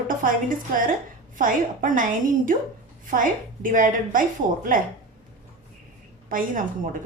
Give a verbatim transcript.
Root of ഫൈവിൻ്റെ square five. അപ്പം nine into five divided by four അല്ലേ. Pi നമുക്ക് ഇങ്ങോട്ട്